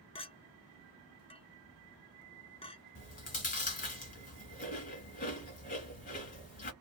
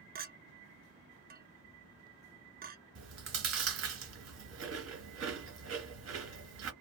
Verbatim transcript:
(no speech)